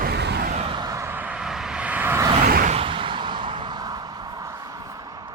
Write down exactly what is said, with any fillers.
(no speech)